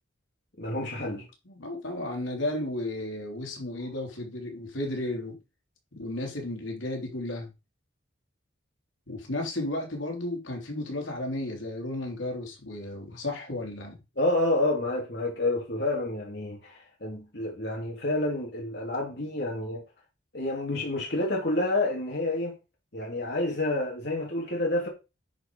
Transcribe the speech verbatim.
ما لهمش حل. اه طبعا نادال و... واسمه ايه ده، وفيدر... وفيدرر، والناس الرجاله دي كلها. وفي نفس الوقت برضو كان في بطولات عالميه زي رولان جاروس و- وصح ولا؟ اه اه اه معاك معاك ايوه فعلا يعني. يعني فعلا الالعاب دي يعني هي مش مشكلتها كلها ان هي ايه، يعني عايزه زي ما تقول كده دفع